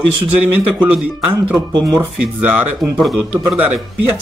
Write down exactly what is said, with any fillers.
Il suggerimento è quello di antropomorfizzare un prodotto per dare piacere